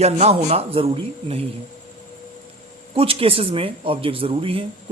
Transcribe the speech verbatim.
या ना होना जरूरी नहीं है। कुछ केसेस में ऑब्जेक्ट जरूरी है,